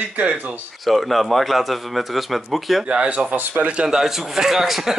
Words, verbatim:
Die keutels. Zo, nou Mark laat even met rust met het boekje. Ja, hij is alvast een spelletje aan het uitzoeken voor straks.